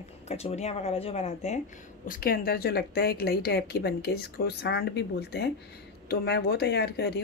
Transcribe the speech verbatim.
कचौरियाँ वगैरह जो बनाते हैं उसके अंदर जो लगता है एक लई टाइप की बनके, जिसको सांड भी बोलते हैं, तो मैं वो तैयार कर रही हूँ।